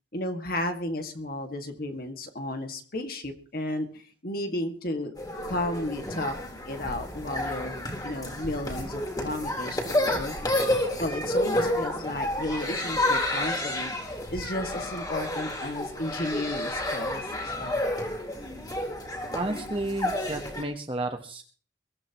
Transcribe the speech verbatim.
You know, having a small disagreements on a spaceship and needing to calmly talk it out while your, you know, millions of kilometers away. Well, it almost feels like relationship counseling is just as important as engineering skills as well. Honestly, that makes a lot of s-